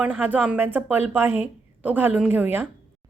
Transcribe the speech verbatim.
पण हा जो आंब्यांचा पल्प आहे तो घालून घेऊया।